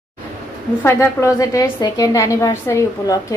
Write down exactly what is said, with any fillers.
মুফায়দা ক্লোজেটের second anniversary উপলক্ষে